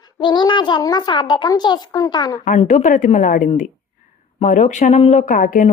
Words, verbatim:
విని నా జన్మ సార్థకం చేసుకుంటాను అంటూ ప్రతిమలాడింది. మరో క్షణంలో కాకేను